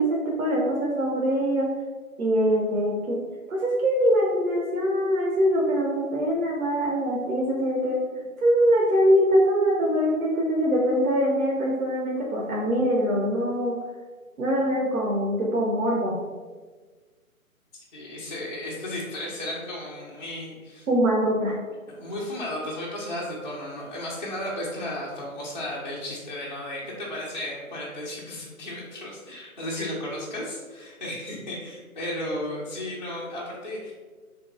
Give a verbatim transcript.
ese tipo de cosas sobre ello. Y ella de que: "Pues es que es mi imaginación, eso es lo que nos ven amar", así, es así de que son unas chavitas, son adolescentes, dejen de pensar en eso y solamente, pues, admírenlo, no no lo vean con tipo morbo. Sí, se estas historias eran como muy Humanotas. muy fumadotas, muy pasadas de tono, ¿no? Eh, más que nada ves la famosa del chiste de, ¿no? De, ¿qué te parece cuarenta y siete centímetros? No sé si lo conozcas, pero sí, no, aparte